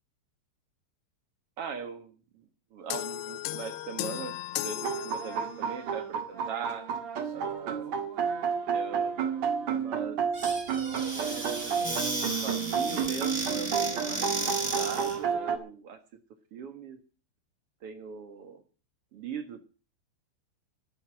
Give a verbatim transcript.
Ah, eu alguns finais de semana, vejo com meus amigos também, sai pra cantar, ah, eu mas, eh, sozinho mesmo, eu mais estudado ou assisto filmes, tenho lido